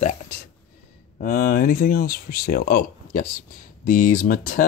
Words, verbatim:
that. Uh, anything else for sale? Oh, yes. These Mattel